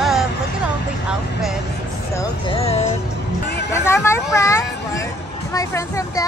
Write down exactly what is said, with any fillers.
Uh, look at all the outfits. It's so good. These are my friends. My friends from Dallas.